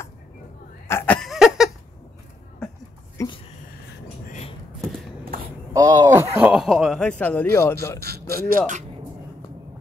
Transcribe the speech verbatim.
Oh, esa dolió, dolió.